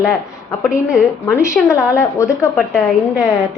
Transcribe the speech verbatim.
அப்படின்னு மனுஷங்களால் ஒதுக்கப்பட்ட இந்த